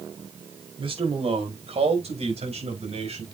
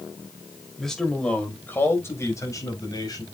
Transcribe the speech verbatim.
Mister Malone called to the attention of the nation